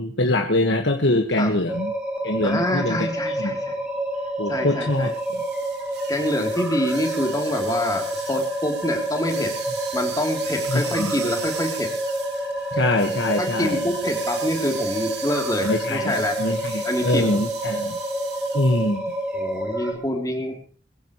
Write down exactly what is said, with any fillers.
เป็นหลักเลยนะก็คือแกงเหลืองแกงเหลืองใช่ใช่ใช่ใช่ใช่ใช่แกงเหลืองที่ดีนี่คือต้องแบบว่าซดปุ๊บเนี่ยต้องไม่เผ็ดมันต้องเผ็ดค่อยๆกินแล้วค่อยๆเผ็ดใช่ใช่ถ้ากินปุ๊บเผ็ดปั๊บนี่คือผมเลิกเลยไม่ใช่แล้วอันนี้กินอืมโอ้ยิ่งพูดยิ่ง